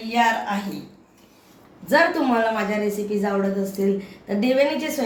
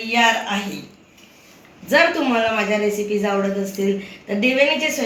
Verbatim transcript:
तयार आहे। जर तुम्हाला माझ्या रेसिपीज आवडत असतील तर देवयानीचे